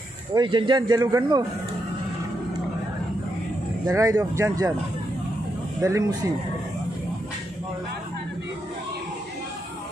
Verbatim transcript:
Uy, dyan dyan, dialogan mo. The Ride of Jan Jan. The Limousine.